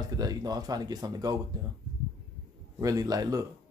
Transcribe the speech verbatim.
Because, you know, I'm trying to get something to go with them. Really, like, look.